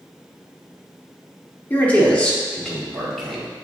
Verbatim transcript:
Here it is, continued Barbicane.